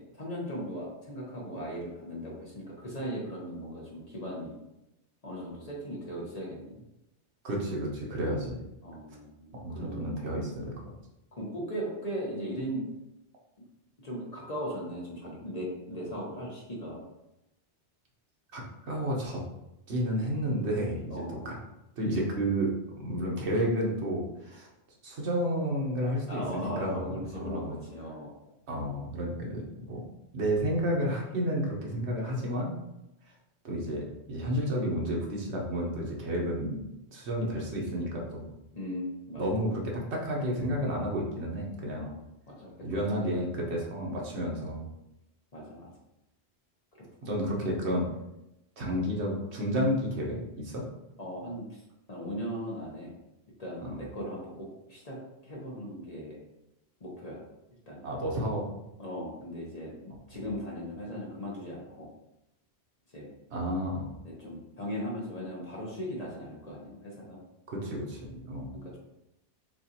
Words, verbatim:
삼 년 정도 생각하고 아이를 갖는다고 했으니까 그 사이에 그런 뭔가 좀 기반이 어느 정도 세팅이 되어 있어야겠네요. 그렇지, 그렇지. 그래야지. 어, 어, 그 정도는 되어 있어야 될 것 같아. 그럼 꽤, 꽤 이제 일 인 좀 가까워졌네. 좀 자기 내, 내 사업을 할 시기가. 가까워졌기는 했는데 이제 어. 또, 또 이제 그 물론 계획은 또 수정을 할 수도 아, 있으니까 어, 그렇지, 그렇지. 어, 어 그러니까 뭐 내 생각을 하기는 그렇게 생각을 하지만 또 이제, 이제 현실적인 문제에 부딪히다 보면 또 이제 계획은 수정이 될 수 있으니까 또 음, 너무 그렇게 딱딱하게 생각은 안 하고 있기는 해. 그냥 맞아. 유연하게 그때 상황 맞추면서. 맞아, 맞아. 넌 그렇게 그런 장기적 중장기 계획 있어? 어, 한, 한 오 년 안에 일단 어. 내 거를 한번 꼭 시작해보는 게 목표야. 일단. 아, 너 사업? 어, 근데 이제 지금 다니는 회사는 그만두지 않고 이제 아. 이제 좀 병행하면서, 왜냐면 바로 수익이 나지 않을 거 아니야, 회사가. 그치, 그치. 어. 그러니까 좀